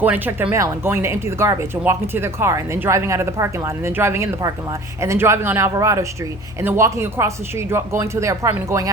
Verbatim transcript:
going to check their mail and going to empty the garbage and walking to their car and then driving out of the parking lot and then driving in the parking lot and then driving on Alvarado Street and then walking across the street, going to their apartment and going out.